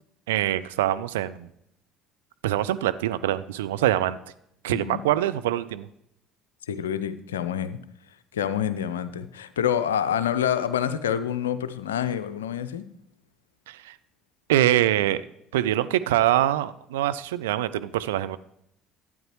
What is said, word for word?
eh, que estábamos en, empezamos en platino, creo, y subimos a diamante. Que yo me acuerdo, eso fue el último. Sí, creo que lleg- quedamos en, quedamos en diamante. Pero ¿ha- ¿han hablado, van a sacar algún nuevo personaje o alguna vez así? Eh, pues dieron que cada nueva season iba a meter un personaje nuevo.